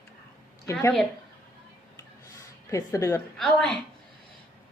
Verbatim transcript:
กินแค่เผ็ดเผ็ดเสดือดเอาไว้